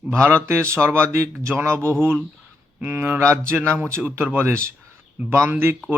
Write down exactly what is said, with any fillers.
ভারতের সর্বাধিক জনবহুল রাজ্যের নাম হচ্ছে উত্তরপ্রদেশ। বাম দিক